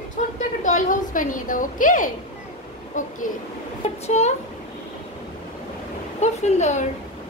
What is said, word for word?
ছোট্ট একটা doll house বানিয়ে দাও। ওকে ওকে, আচ্ছা খুব সুন্দর।